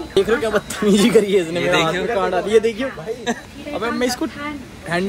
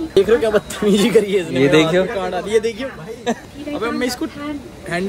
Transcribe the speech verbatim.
देख रहे हो क्या बदतमीजी करी है इसने। ये देखियो, ये देखियो भाई। अबे मैं इसको